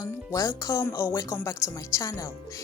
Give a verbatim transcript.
Welcome or welcome back to my channel.